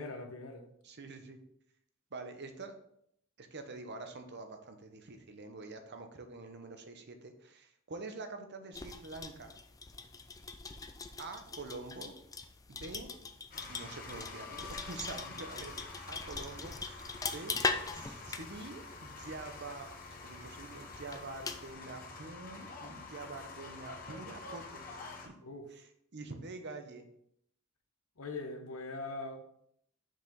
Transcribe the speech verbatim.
La primera. Sí, sí, sí. Vale, esta es que ya te digo, ahora son todas bastante difíciles, ¿eh? Porque ya estamos creo que en el número seis siete. ¿Cuál es la capital de Sri Lanka? A, Colombo. B, no sé pronunciar. A, Colombo. B, Sri Jabavardenapura. Y C, Galle. Oye, voy a...